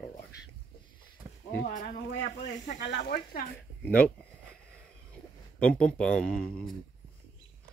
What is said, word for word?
Relax. Oh, ¿Mm? Ahora no voy a poder sacar la bolsa. No. Pum, pum, pum.